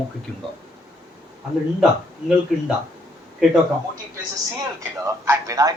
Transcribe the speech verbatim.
നോക്കിയിട്ടുണ്ടോ? അല്ല ഉണ്ടാ, നിങ്ങൾക്ക് ഉണ്ടാ കേട്ടോ.